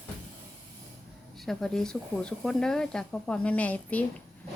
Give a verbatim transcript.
สวัสดีสุขุสุขคนเด้อจากพ่อพ่อแม่แม่อีกที